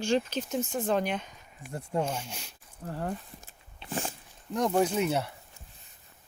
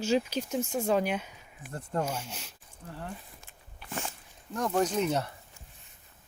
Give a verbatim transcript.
Grzybki w tym sezonie. Zdecydowanie. Mhm. No bo jest linia.